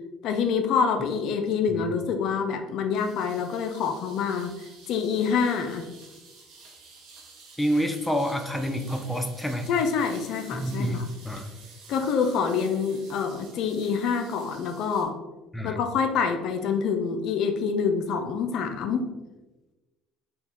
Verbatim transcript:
แต่ทีนี้พอเราไปอีก เอ พี หนึ่งเรารู้สึกว่าแบบมันยากไปเราก็เลยขอเขามา จี อี ห้า English for academic purpose ใช่ไหมใช่ใช่ใช่ค่ะใช่ค่ะก็คือขอเรียนเอ่อ จี อี ห้า ก่อนแล้วก็แล้วก็ค่อยไต่ไปจนถึง อี เอ พี หนึ่ง สอง สาม